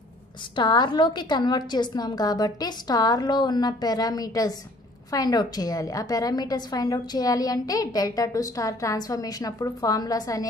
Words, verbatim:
స్టార్లోకి convert చేస్తున్నాం కాబట్టి స్టార్లో ఉన్న పారామీటర్స్ ఫైండ్ అవుట్ చేయాలి. ఆ పారామీటర్స్ ఫైండ్ అవుట్ చేయాలి అంటే డెల్టా టు స్టార్ ట్రాన్స్ఫర్మేషన్ అప్పుడు ఫార్ములాస్ అనేవి